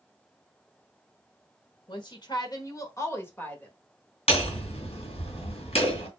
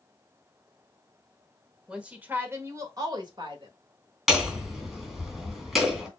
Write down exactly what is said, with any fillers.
Once you try them, you will always buy them.